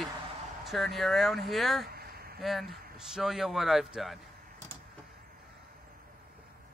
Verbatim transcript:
turn you around here and show you what I've done.